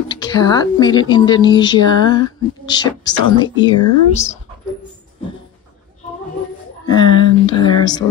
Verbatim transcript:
cat made in Indonesia, chips on the ears. And there's